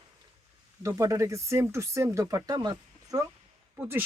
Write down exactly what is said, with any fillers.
দোপাট্টাটাকে same to same dupatta মাত্র পঁচিশ